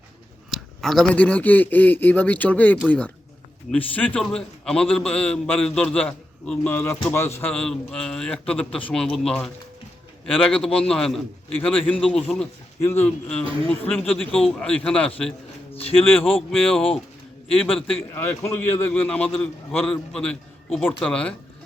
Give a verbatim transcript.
আগামী দিনেও কি এই এইভাবেই চলবে এই পরিবার? নিশ্চয়ই চলবে। আমাদের বাড়ির দরজা রাত্র একটা দেড়টার সময় বন্ধ হয়, এর আগে তো বন্ধ হয় না। এখানে হিন্দু মুসলমান হিন্দু মুসলিম যদি কেউ এখানে আসে, ছেলে হোক মেয়ে হোক, এই বাড়ি থেকে এখনও গিয়ে দেখবেন আমাদের ঘরের মানে উপর তারায়